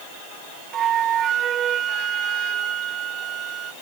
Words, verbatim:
(no speech)